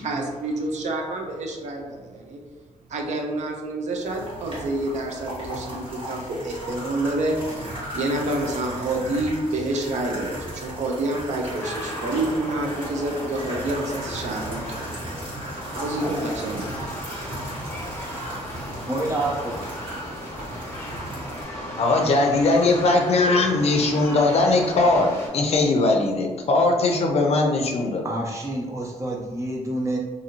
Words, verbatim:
حذفی جز شهروند بهش رای نده. یعنی اگر اون حرف نمیزه شاید آدزه یه درصد گذاشتن بود احتمال داره یه نفر مثلا قاضی بهش رای داره چون قاضی هم فکر داشتش ولی اون حرفی که زد یا قاضی هم اساس شهروند از اون بچه مورد حرف آقا جدیدن یه فکر میارن نشون دادن کار. این خیلی ولیده، کارتشو به من نشون داد. افشین استاد یه دونه